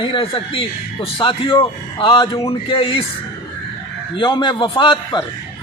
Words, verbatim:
नहीं रह सकती। तो साथियों, आज उनके इस यौम वफ़ात पर